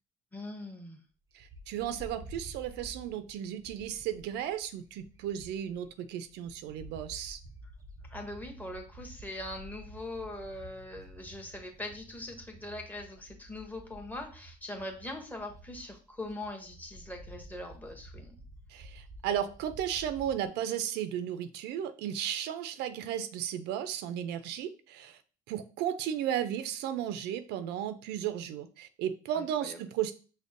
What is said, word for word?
Mmh. Tu veux en savoir plus sur la façon dont ils utilisent cette graisse ou tu te posais une autre question sur les bosses? Ah bah oui, pour le coup, c'est un nouveau, heu, je savais pas du tout ce truc de la graisse, donc c'est tout nouveau pour moi. J'aimerais bien en savoir plus sur comment ils utilisent la graisse de leur boss, oui. Alors, quand un chameau n'a pas assez de nourriture, il change la graisse de ses bosses en énergie pour continuer à vivre sans manger pendant plusieurs jours. Et pendant ce Incroyable.